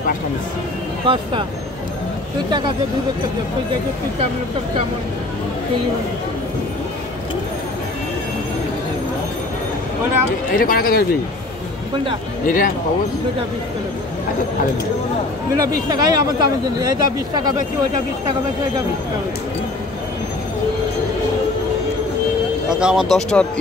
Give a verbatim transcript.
পাঁচটা নিচ্ছি পাঁচটা তুই টাকাতে দুটো টাকা তুই দেখে তুই কেমন তোর কেমন এটা কটা ধরবি কোনটা এটা দুটা বিশ টাকা আচ্ছা দুটা বিশ টাকাই আমার দামের জন্য এটা বিশ টাকা বেশি ওইটা বিশ টাকা বেশি ওইটা বিশ টাকা আমার দশটা